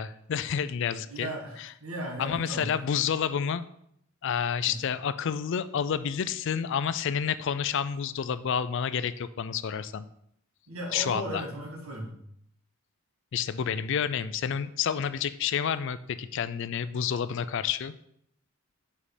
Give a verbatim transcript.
Ne yazık ki. Ya yani Ama evet mesela tamam. buzdolabımı eee, işte akıllı alabilirsin ama seninle konuşan buzdolabı almana gerek yok bana sorarsan. Ya Şu o evet anda. ona katılırım. İşte bu benim bir örneğim. Senin savunabilecek bir şey var mı peki kendini buzdolabına karşı?